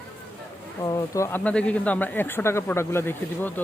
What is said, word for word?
তো আপনাদেরকে কিন্তু আমরা একশো টাকা প্রোডাক্টগুলো দেখিয়ে দিব। তো